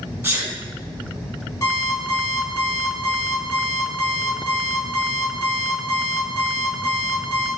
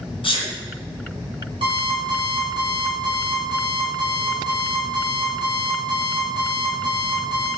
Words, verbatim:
(no speech)